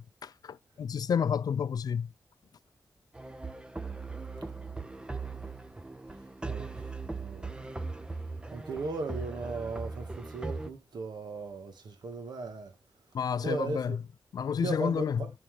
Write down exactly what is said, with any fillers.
È un sistema fatto un po' così. Anche loro devono far funzionare tutto, secondo me. Ma sì, vabbè. Ma così secondo me...